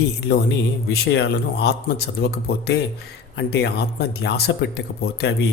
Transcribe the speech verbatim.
లోని విషయాలను ఆత్మ చదవకపోతే, అంటే ఆత్మ ధ్యాస పెట్టకపోతే అవి